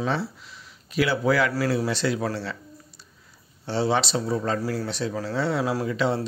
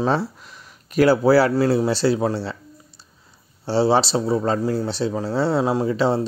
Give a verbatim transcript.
கீழே போய் அட்மினுக்கு மெசேஜ் பண்ணுங்கள். அதாவது வாட்ஸ்அப் குரூப்பில் அட்மினுக்கு மெசேஜ் பண்ணுங்கள். நம்மக்கிட்ட வந்து